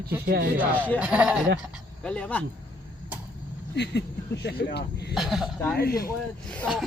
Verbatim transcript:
cái liệm à trái thì ôi